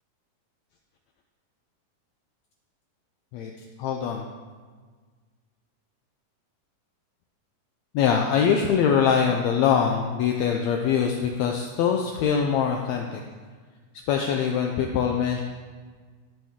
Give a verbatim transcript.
Wait, hold on. Yeah, I usually rely on the long, detailed reviews because those feel more authentic, especially when people mention